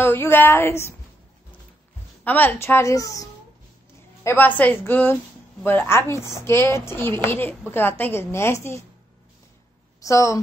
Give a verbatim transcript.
So you guys, I'm about to try this. Everybody says it's good, but I be scared to even eat it because I think it's nasty. So